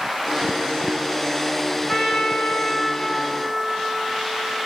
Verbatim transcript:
(no speech)